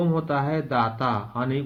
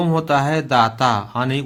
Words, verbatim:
होता है दाता, आने